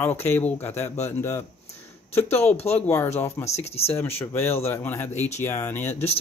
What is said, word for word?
Auto cable, got that buttoned up. Took the old plug wires off my sixty-seven Chevelle that I, when I had the H E I in it, just to